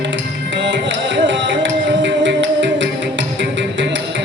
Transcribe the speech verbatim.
(no speech)